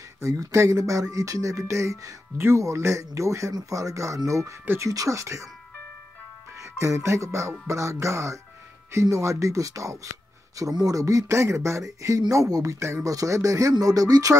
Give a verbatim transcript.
and you thinking about it each and every day, you are letting your Heavenly Father God know that you trust him. And think about, but our God, he know our deepest thoughts. So the more that we thinking about it, he know what we thinking about. So that let him know that we trust